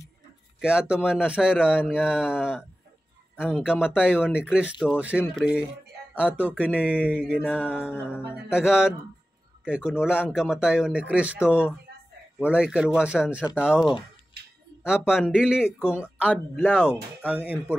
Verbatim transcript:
Kaya ato man nasayran nga ang kamatayon ni Kristo simpre ato kini ginatagad kay kun wala ang kamatayon ni Kristo walay kaluwasan sa tao. Apan dili kung adlaw ang importante